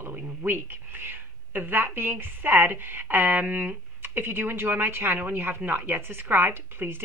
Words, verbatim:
following week. That being said, um, if you do enjoy my channel and you have not yet subscribed, please do.